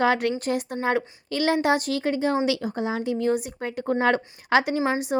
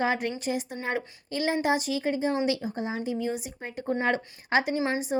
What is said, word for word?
Vodka drink చేస్తున్నాడు. ఇల్లంతా చీకటిగా ఉంది. ఒకలాంటి మ్యూజిక్ పెట్టుకున్నాడు. అతని మనసు